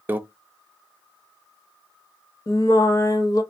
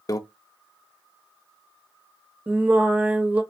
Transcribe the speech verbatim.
My